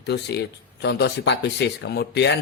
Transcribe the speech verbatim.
Itu si contoh sifat bisnis. Kemudian